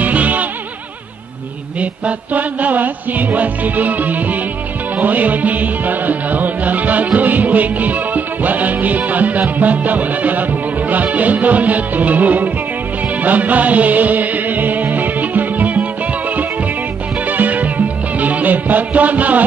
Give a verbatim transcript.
Nimepatwa na wasiwasi mwingi moyoni, mara naona maadui wengi wananifatafata, wanataka kuvuruga pendo letu mamaye. Nimepatwa na